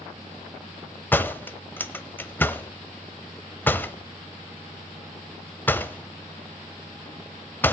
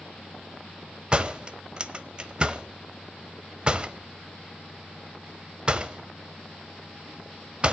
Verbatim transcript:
(no speech)